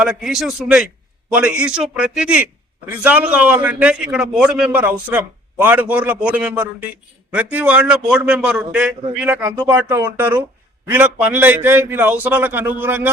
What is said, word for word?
వాళ్ళకి ఇష్యూస్ ఉన్నాయి. వాళ్ళ ఇష్యూ ప్రతిదీ రిజాల్వ్ కావాలంటే ఇక్కడ బోర్డు మెంబర్ అవసరం. వార్డు ఫోర్ లో బోర్డు మెంబర్ ఉండి ప్రతి వార్డులో బోర్డు మెంబర్ ఉంటే వీళ్ళకి అందుబాటులో ఉంటారు. వీళ్ళకి పనులు అయితే వీళ్ళ అవసరాలకు అనుగుణంగా